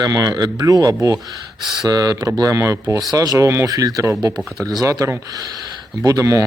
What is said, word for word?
проблемою AdBlue, або з проблемою по сажевому фільтру, або по каталізатору. Будемо